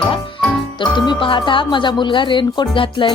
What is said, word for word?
तो तुम्ही पाहता माझा मुलगा रेनकोट घातलाय